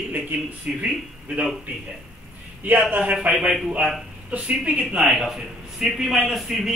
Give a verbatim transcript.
लेकिन Cp without T है। ये आता है फाइव बाई टू आर। तो Cp कितना आएगा फिर? Cp minus Cv